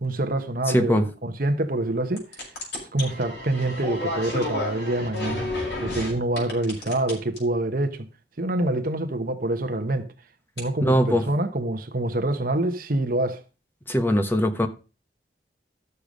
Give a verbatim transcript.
un ser Sí, razonable pues. o consciente, por decirlo así, es como estar pendiente de lo que puede preparar el día de mañana, lo que uno va a realizar o qué pudo haber hecho. Sí, un animalito no se preocupa por eso realmente. Uno como No, pues. persona, como, como ser razonable, sí lo hace. Sí, pues nosotros podemos